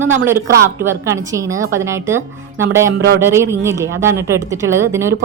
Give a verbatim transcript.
നമ്മളൊരു ക്രാഫ്റ്റ് വർക്കാണ് ചെയ്യുന്നത്. അപ്പോൾ അതിനായിട്ട് നമ്മുടെ എംബ്രോയ്ഡറി റിങ് ഇല്ലേ, അതാണ് കേട്ടോ എടുത്തിട്ടുള്ളത്. ഇതിനൊരു